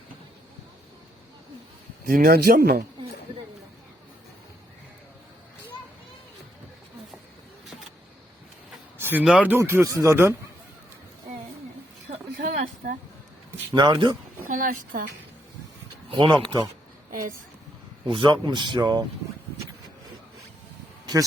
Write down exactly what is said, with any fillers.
Dinleyeceğim mi? Siz nerede oturuyorsunuz adam? Ee, Sonaç'ta. Nerede? Sonaç'ta. Konakta. Evet. Uzakmış ya.